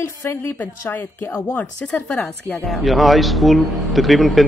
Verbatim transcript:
Friendly panchayat के award से सरफराज किया गया। यहाँ हाई स्कूल तकरीबन